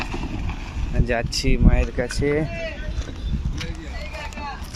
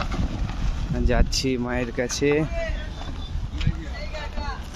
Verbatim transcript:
যাচ্ছি মায়ের কাছে।